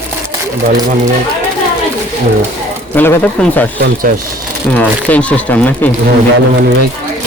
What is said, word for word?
কত? পঞ্চাশ পঞ্চাশ চেঞ্জ সিস্টেম নাকি? ভালো মানি ব্যাগ